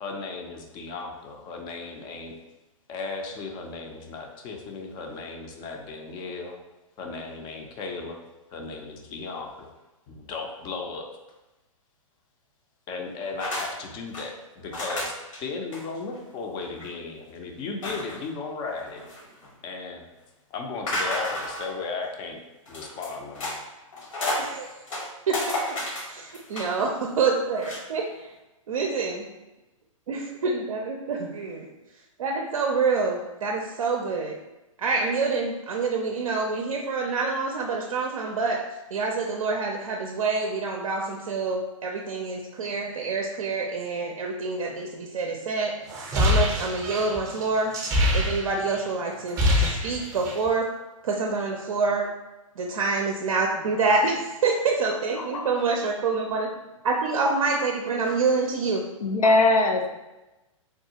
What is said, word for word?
Her name is Bianca. Her name ain't Ashley. Her name is not Tiffany. Her name is not Danielle. Her name ain't Kayla. Her name is Bianca. Don't blow up. And and I have to do that because then you're gonna look for a way to get in. And if you get it, you're gonna ride it. And I'm going to the office. That way I can't respond. No. Listen. That is so good. That is so real. That is so good. All right, I'm yielding. I'm gonna, you know, we here for not a long time, but a strong time. But we always let the Lord have, have His way. We don't bounce until everything is clear, the air is clear, and everything that needs to be said is said. So I'm gonna, I'm gonna yield once more. If anybody else would like to, to speak, go forward. Put something on the floor. The time is now to do that. So thank you so much for pulling on it. I think off mic, Lady Brenda, I'm yielding to you. Yes.